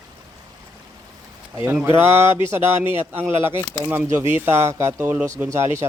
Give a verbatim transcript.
Ayun, grabe sa dami at ang lalaki kay Ma'am Jovita Catulos Gonzales.